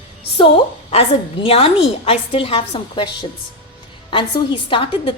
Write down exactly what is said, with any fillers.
So, as a Jnani, I still have some questions. And so he started the